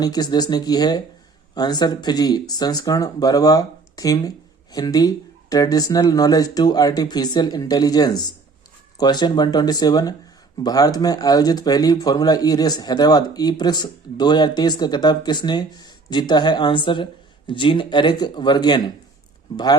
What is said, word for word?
किस देश ने की है? Answer Fiji. संस्करण बारहवां, theme Hindi, traditional knowledge to artificial intelligence. Question one twenty seven, Bharat में आयोजित पहली फॉर्मूला ई रेस हैदराबाद ई प्रिक्स दो हज़ार तेईस का खिताब किसने जीता है? Answer gene Eric वर्गेन। भारत